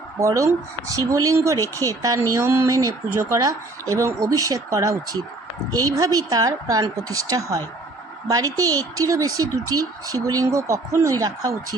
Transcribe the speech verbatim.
বরং শিবলিঙ্গ রেখে তার নিয়ম মেনে পুজো করা এবং অভিষেক করা উচিত। এইভাবেই তার প্রাণ প্রতিষ্ঠা হয়। বাড়িতে একটিরও বেশি দুটি শিবলিঙ্গ কখনোই রাখা উচিত